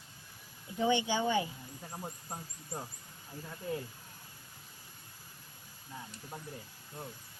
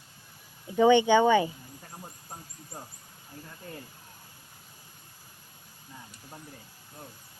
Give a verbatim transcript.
Gaway-gaway. Ah, isa kamot pang dito. Ang isa tail. Na, ito bandre. Go.